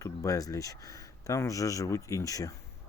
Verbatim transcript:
тут безліч. Там вже живуть інші